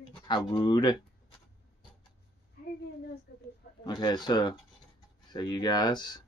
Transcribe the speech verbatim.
How rude. I didn't even know it was going to be a part. Okay, so, so you guys